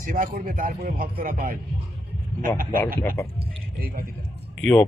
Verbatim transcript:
সেবা করবে তারপরে ভক্তরা পায়। বাহ, দারুণ ব্যাপার। এই বাটিটা কি